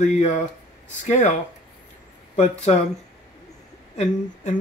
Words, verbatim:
the uh, scale, but um, and and